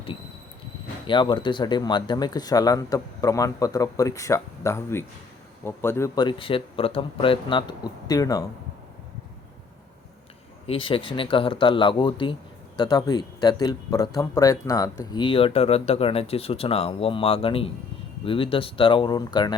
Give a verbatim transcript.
या भरतीसाठी माध्यमिक शालांत प्रमाणपत्र परीक्षा दहावी व पदवी परीक्षेत प्रथम प्रयत्नात उत्तीर्ण ही शैक्षणिक अर्हता लागू होती. तथापि त्यातील प्रथम प्रयत्नात ही अट रद्द करण्याची सूचना व मागणी विविध स्तरावरून करण्यात